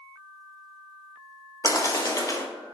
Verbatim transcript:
(no speech)